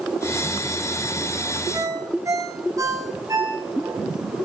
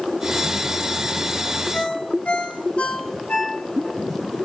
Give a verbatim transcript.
(no speech)